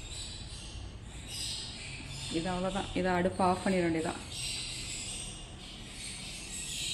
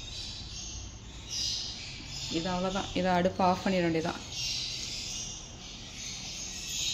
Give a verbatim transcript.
இது அவ்வளோதான். இதை அடுப்பு ஆஃப் பண்ணிட வேண்டியதான்.